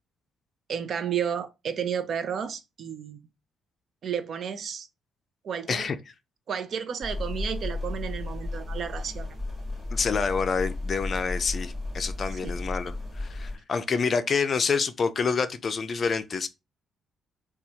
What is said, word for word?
En cambio, he tenido perros y le pones cualquier, cualquier cosa de comida y te la comen en el momento, no la racionan. Se la devora de, de una vez, sí, eso también es Sí. malo. Aunque mira que, no sé, supongo que los gatitos son diferentes.